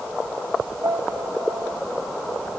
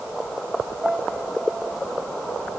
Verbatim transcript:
(no speech)